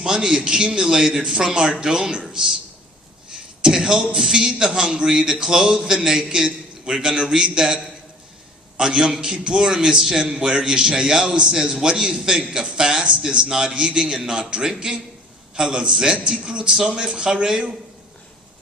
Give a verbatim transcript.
money accumulated from our donors to help feed the hungry, to clothe the naked. We're going to read that on Yom Kippur, Mishem, where Yeshayahu says, what do you think? A fast is not eating and not drinking? Halazeti krut somef chareu?